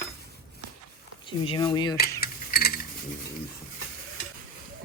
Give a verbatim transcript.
Cimcime uyuyor.